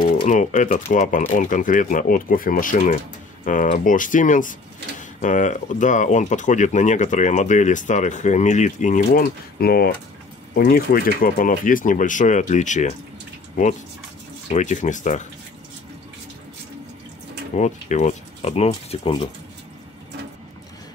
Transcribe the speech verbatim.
ну, этот клапан, он конкретно от кофемашины Bosch Siemens. Да, он подходит на некоторые модели старых Мелит и Nivon, но у них, у этих клапанов, есть небольшое отличие. Вот в этих местах. Вот и вот. Одну секунду.